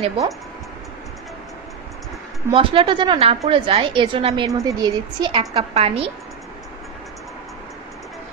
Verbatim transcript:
নেব। মশলাটা যেন না পড়ে যায় এজন্য আমি এর মধ্যে দিয়ে দিচ্ছি এক কাপ পানি।